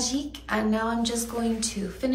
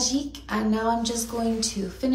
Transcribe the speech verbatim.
and now I'm just going to finish